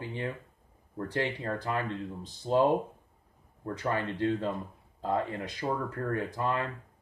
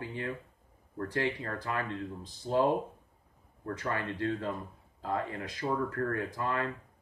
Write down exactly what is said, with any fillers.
you. We're taking our time to do them slow. We're trying to do them uh, in a shorter period of time.